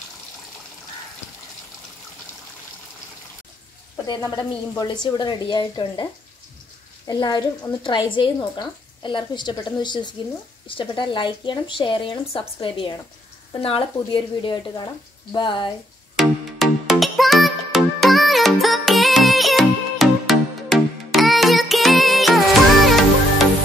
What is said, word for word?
അപ്പോൾ നമ്മുടെ മീൻ പൊള്ളിച്ച് ഇവിടെ റെഡി ആയിട്ടുണ്ട്. എല്ലാവരും ഒന്ന് ട്രൈ ചെയ്ത് നോക്കണം. എല്ലാവർക്കും ഇഷ്ടപ്പെട്ടെന്ന് വിശ്വസിക്കുന്നു. ഇഷ്ടപ്പെട്ടാൽ ലൈക്ക് ചെയ്യണം, ഷെയർ ചെയ്യണം, സബ്സ്ക്രൈബ് ചെയ്യണം. അപ്പോൾ നാളെ പുതിയൊരു വീഡിയോ ആയിട്ട് കാണാം. ബൈ.